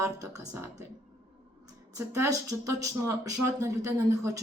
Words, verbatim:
варто казати. Це те, що точно жодна людина не хоче